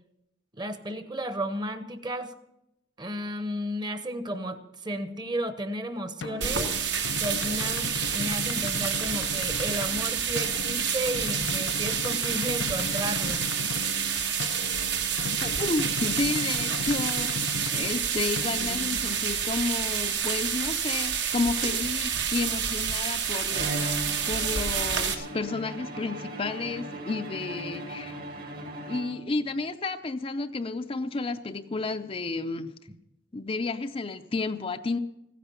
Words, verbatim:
Las películas románticas um, me hacen como sentir o tener emociones que al final me hacen pensar como que el amor sí existe y que sí es posible encontrarlo. Sí, de hecho, este, igual me hacen sentir como, pues, no sé, como feliz y emocionada por los, por los personajes principales y de... Y, y también estaba pensando que me gustan mucho las películas de, de viajes en el tiempo. ¿A ti